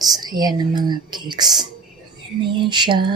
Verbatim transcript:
So, ayan ang mga cakes. Ayan na yan siya.